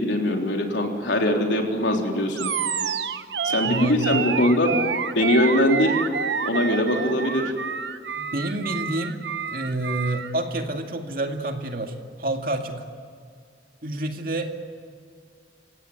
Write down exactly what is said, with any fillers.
Bilemiyorum, öyle tam her yerde de yapılmaz biliyorsun. Sen bilgiliysen bu konuda beni yönlendir, ona göre bakılabilir. Benim bildiğim eee Akyaka'da çok güzel bir kamp yeri var. Halka açık. Ücreti de